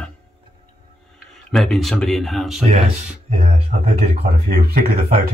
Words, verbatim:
May have been somebody in house, I yes, guess. Yes, they did quite a few, particularly the photo.